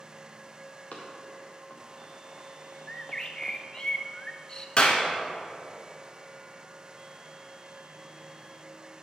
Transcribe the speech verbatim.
(no speech)